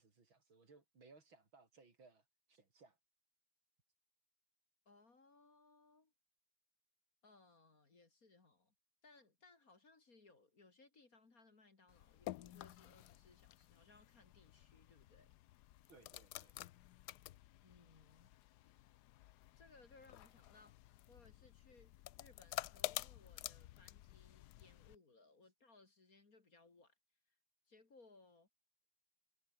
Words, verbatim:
十四小时，我就没有想到这一个选项。哦，嗯，也是哦。但但好像其实有有些地方它的麦当劳也不会是二十四小时，好像要看地区，对不对？对对对。嗯，这个就让我想到，我有一次去日本的时候，因为我的班机延误了，我到的时间就比较晚，结果